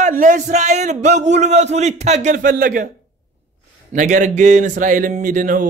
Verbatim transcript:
ለእስራኤል በጉልበቱ ሊታገል ፈለገ ነገር ግን እስራኤል የሚድነው